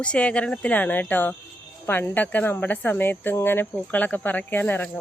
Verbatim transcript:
ശേഖരണത്തിലാണ് കേട്ടോ. പണ്ടൊക്കെ നമ്മുടെ സമയത്ത് ഇങ്ങനെ പൂക്കളൊക്കെ പറിക്കാൻ ഇറങ്ങും.